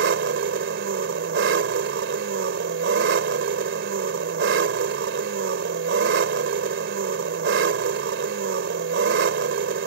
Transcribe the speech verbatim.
(no speech)